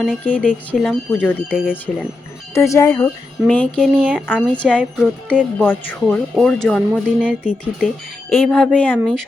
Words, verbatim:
অনেকেই দেখছিলাম পুজো দিতে গেছিলেন। তো যাই হোক, মেয়েকে নিয়ে আমি চাই প্রত্যেক বছর ওর জন্মদিনের তিথিতে এইভাবেই আমি